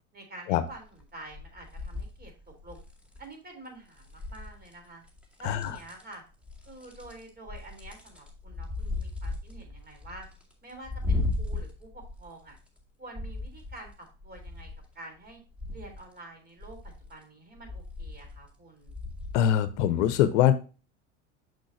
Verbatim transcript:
ในการใหค้ความรับ สนใจมันอาจจะทำให้เกรดตกลง อันนี้เป็นปัญหามาก ๆ เลยนะคะ แล้อวอย่างเงี้า ยค่ะ คือโดย โดยอันเนี้ยสำหรับคุณเนาะ คุณมีความคิดเห็นยังไงว่า ไม่ว่าจะเป็นครูหรือผู้ปกครองอะ ควรมีวิธีการปรับตัวยังไงกับการให้เรียนออนไลน์ในโลกปัจจุบันนี้ให้มันโอเคอะคะคุณ? เอ่อ ผมรู้สึกว่า